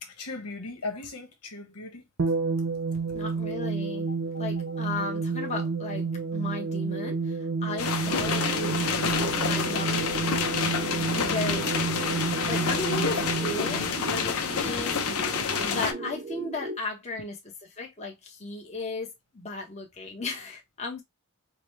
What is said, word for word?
True Beauty. Have you seen True Beauty? Not really. Like, um, talking about, like, My Demon, I feel like, I think that actor in specific, like, he is bad looking. I'm